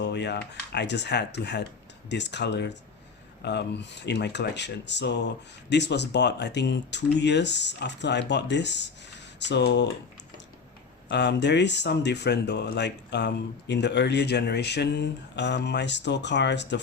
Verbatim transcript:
So yeah, I just had to have this color um, in my collection. So this was bought I think two years after I bought this. So um, there is some different though, like um, in the earlier generation um, my store cars, the